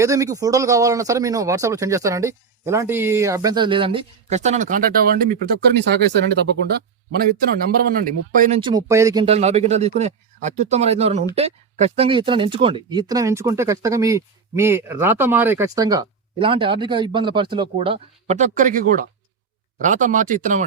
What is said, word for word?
ఏదో మీకు ఫోటోలు కావాలన్నా సరే నేను వాట్సాప్లో సెండ్ చేస్తానండి. ఎలాంటి అభ్యంతరం లేదండి. ఖచ్చితంగా నన్ను కాంటాక్ట్ అవ్వండి. మీ ప్రతి ఒక్కరిని సహకరిస్తానండి తప్పకుండా. మన విత్తనం నెంబర్ వన్ అండి. ముప్పై నుంచి ముప్పై ఐదు క్వింటాలు నలభై క్వింటాలు తీసుకునే అత్యుత్తమ రైతులు ఎవరైనా ఉంటే ఖచ్చితంగా ఈ విత్తనాన్ని ఎంచుకోండి. ఈ విత్తనం ఎంచుకుంటే ఖచ్చితంగా మీ మీ రాత మారే ఖచ్చితంగా ఇలాంటి ఆర్థిక ఇబ్బందుల పరిస్థితుల్లో కూడా ప్రతి ఒక్కరికి కూడా రాత మార్చి విత్తనం